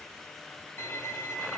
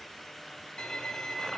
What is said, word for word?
(no speech)